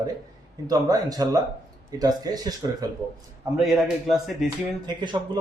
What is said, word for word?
পারে, কিন্তু আমরা ইনশাল্লাহ এটা আজকে শেষ করে ফেলবো। আমরা এর আগের ক্লাসে ডেসিমেল থেকে সবগুলো